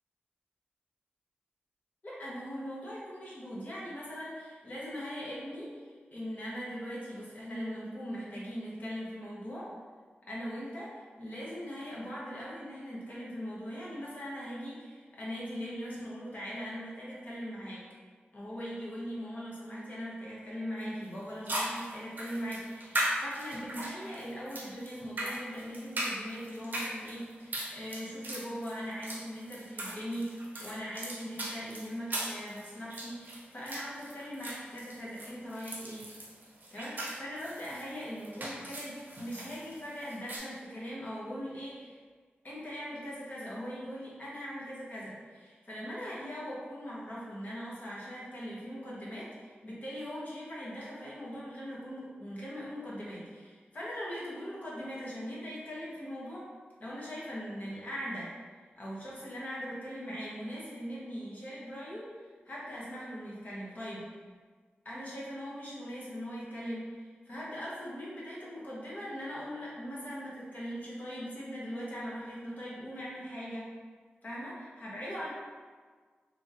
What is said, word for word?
لأ، ما هو الموضوع يكون محدود، يعني مثلًا لازم أهيّأ ابني إن أنا دلوقتي بُص إحنا لمّا نكون محتاجين نتكلّم في موضوع أنا وأنت، لازم نهيّأ بعض الأول إن إحنا نتكلّم في الموضوع، يعني مثلًا أنا هاجي أنادي لابني مثلًا أقول له تعالَ أنا محتاجة أتكلّم معاك، وهو ييجي يقول لي ماما لو سمحتِ أنا محتاج أتكلّم معاكِ، بابا لو سمحت محتاج أتكلّم معاكِ، فإحنا بنهيّأ الأول الدنيا الموضوع يبدأ يمسك في الدماغ اللي هو مثلًا إيه، آآ شوف يا بابا أنا عارف إن أنت بتحبني وأنا عارف إن أنت يهمك مصلحتي، فأنا عاوزة أتكلّم معاك في كذا، كذا، أنت رأيك إيه؟ تمام، فأنا بابدأ أهيّأ الموضوع بتاعي، مش هاجي فجأة أتدخّل في كلام أو أقول إيه، أنت اعمل كذا، كذا، أو هو ييجي يقول لي أنا هاعمل كذا، كذا، فلمّا أنا أهيّئه وأكون معرّفه إن أنا أصلًا عشان أتكلّم في مقدمات، بالتالي هو مش هينفع يتدخّل في أي موضوع من غير ما يكون من غير ما يقول مقدمات، فأنا لو لقيته بيقول مقدمات عشان يبدأ يتكلّم في الموضوع، لو أنا شايفة إن القعدة أو الشخص اللي أنا قاعدة باتكلّم معاه مناسب إن ابني يشارك برأيه، هابدأ أسمح له إنه يتكلّم. طيب أنا شايفة إن هو مش مناسب إن هو يتكلم، فهابدأ أرفض من بداية المقدمة إن أنا أقول له لأ مثلًا ما تتكلمش، طيب سيبنا دلوقتي على راحتنا، طيب قوم اعمل حاجة، فاهمة؟ هابعده عن